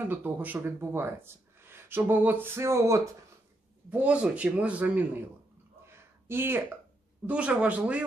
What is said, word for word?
до того, що відбувається. Щоб оце от позу чимось замінило. І дуже важливо,